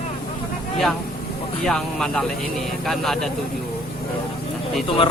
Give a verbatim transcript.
Yang yang Mandalay ini kan ada tujuh. Itu